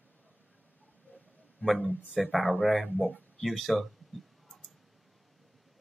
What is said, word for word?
Mình sẽ tạo ra một user